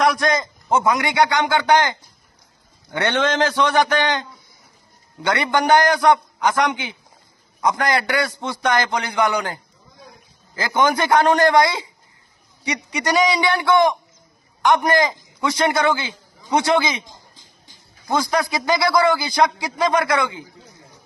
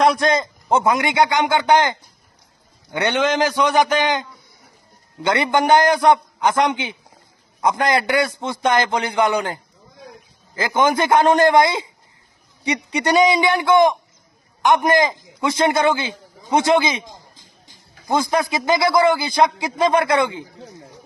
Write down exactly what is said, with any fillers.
साल से वो भंगरी का काम करता है, रेलवे में सो जाते हैं, गरीब बंदा है ये सब आसाम की। अपना एड्रेस पूछता है पुलिस वालों ने। ये कौन से कानून है भाई? कि, कितने इंडियन को आपने क्वेश्चन करोगी, पूछोगी, पूछताछ कितने का करोगी, शक कितने पर करोगी?